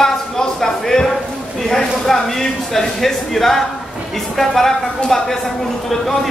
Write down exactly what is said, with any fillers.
Espaço nosso da feira, de reencontrar amigos, da gente respirar e se preparar para combater essa conjuntura tão difícil.